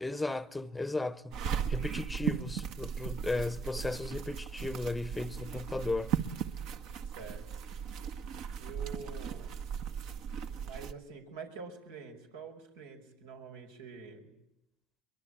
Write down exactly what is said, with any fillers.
Exato, exato. Repetitivos, pro- pro- é, processos repetitivos ali feitos no computador. Certo. E o... Mas assim, como é que é os clientes? Qual os clientes que normalmente